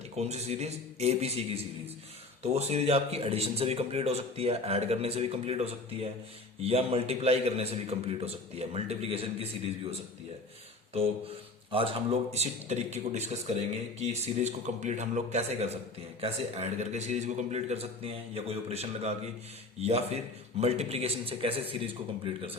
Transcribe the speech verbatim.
कौन सी series, A B C की series, तो वो सीरीज आपकी एडिशन से भी कंप्लीट हो सकती है, ऐड करने से भी कंप्लीट हो सकती है, या मल्टीप्लाई करने से भी कंप्लीट हो सकती है, मल्टीप्लिकेशन की सीरीज भी हो सकती है। तो आज हम लोग इसी तरीके को डिस्कस करेंगे कि सीरीज को कंप्लीट हम लोग कैसे कर सकते हैं, कैसे ऐड करके सीरीज को कंप्लीट कर सकते हैं या कोई ऑपरेशन लगा के, या फिर मल्टीप्लिकेशन से कैसे सीरीज को कंप्लीट कर सकते हैं।